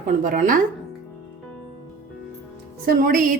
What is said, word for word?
ಹಾಕೊಂಡು ಬರೋಣ. ಸೊ ನೋಡಿ, ಈ